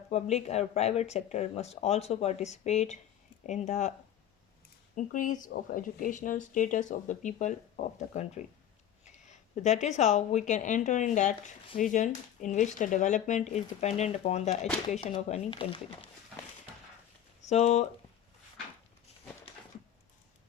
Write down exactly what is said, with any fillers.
public or private sector must also participate in the increase of educational status of the people of the country. So that is how we can enter in that region in which the development is dependent upon the education of any country. So